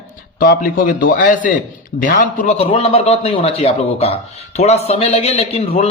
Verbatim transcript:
तो आप लिखोगे दो। ऐसे ध्यान पूर्वक, रोल नंबर गलत नहीं होना चाहिए आप लोगों का, थोड़ा समय लगे लेकिन रोल